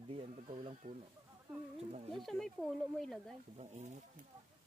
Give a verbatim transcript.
Di, ang pagka walang puno. Mm-hmm. Nasa may puno mo ilagay. Sobrang init.